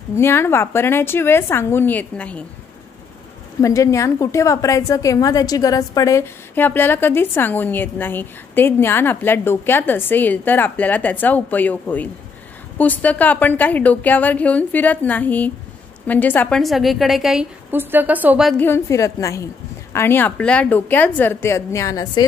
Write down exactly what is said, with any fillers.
ज्ञान वापरण्याची वेळ सांगून येत नाही. म्हणजे ज्ञान कुठे वापरायचं, केव्हा त्याची गरज पडेल हे आपल्याला कधीच सांगून येत नाही. ते ज्ञान आपल्या डोक्यात असेल तर आपल्याला त्याचा उपयोग होईल. पुस्तकं आपण काही डोक्यावर घेऊन फिरत नाही, म्हणजेच आपण सगळीकडे काही पुस्तकं सोबत घेऊन फिरत नाही. आणि आपल्या डोक्यात जर ते अज्ञान असेल